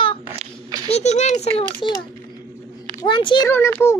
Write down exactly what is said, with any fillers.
Titingnan sa Lucia. one zero na po.